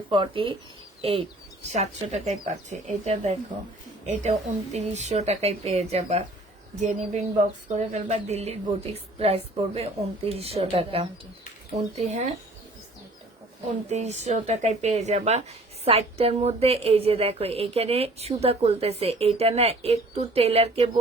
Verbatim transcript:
Forty eight সাতশো টাকায় পাচ্ছে। এটা দেখো, এটা উনত্রিশশো টাকায় পেয়ে যাবা। জেনিবিন বক্স করে ফেলবা। দিল্লির বুটিক্স প্রাইস পড়বে উনত্রিশশো টাকা। উনত্রিশ হ্যাঁ উনত্রিশশো টাকায় পেয়ে যাবা। সাইটটার মধ্যে এই যে দেখো এখানে সুতা খুলতেছে, এটা না একটু টেলারকে